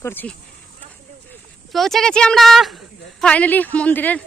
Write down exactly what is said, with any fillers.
করছি পৌঁছে গেছি আমরা ফাইনালি মন্দিরের